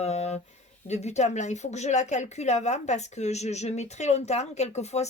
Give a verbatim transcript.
euh, de but en blanc. Il faut que je la calcule avant parce que je, je mets très longtemps. Quelquefois,